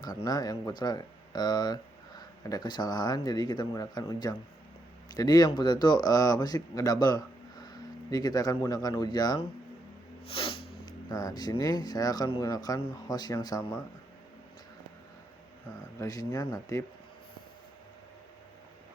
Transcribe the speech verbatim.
karena yang putra uh, ada kesalahan, jadi kita menggunakan ujang. Jadi yang putra itu uh, apa sih ngedouble. Jadi kita akan menggunakan ujang. Nah, di sini saya akan menggunakan host yang sama. Nah, dari sini native.